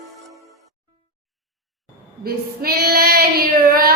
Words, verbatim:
Bismillahirrahmanirrahim.